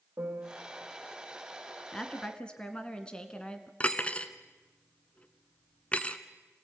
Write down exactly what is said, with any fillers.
After breakfast, Grandmother and Jake and I